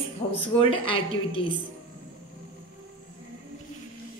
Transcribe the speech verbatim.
household activities.